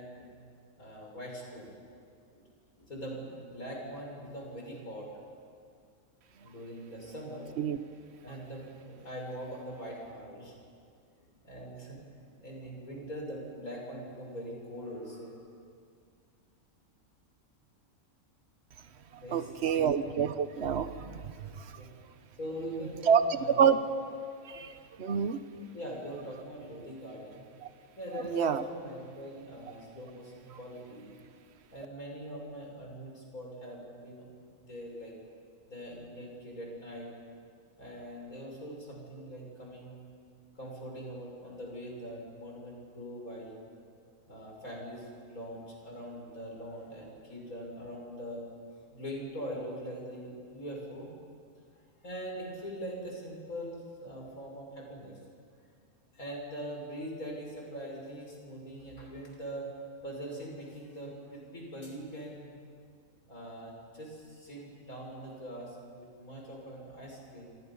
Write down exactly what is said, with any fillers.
uh, white stone. So the black one become very hot during the summer, and the, I walk on the white marbles. And in, in winter, the black one become very cold also. It's Okay, I very get it now. yeah. So you will Talking uh, about, mhm, yeah, you were talking about Lodi Garden. Yeah, that is yeah, also I enjoy uh, slow motion quality, and many of my unlit spot have been there, like the Indian kid at night, and there also something like coming comforting about on the way the monument glow while uh, families lounge around the lawn and kids run around the glowing toy looks like the U F O, and it feels like the simple uh, form of happiness, and the breeze that is surprisingly smoothing, and even the puzzles in making the with people you can uh, just sit down on the grass with much of an ice cream